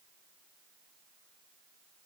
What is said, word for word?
(no speech)